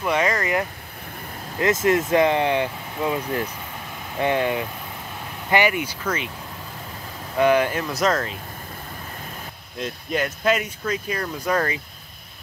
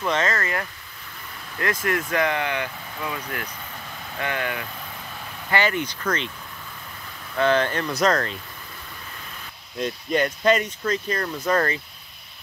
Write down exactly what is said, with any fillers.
area. This is uh what was this uh Patty's Creek uh in Missouri. It, yeah it's Patty's Creek here in Missouri.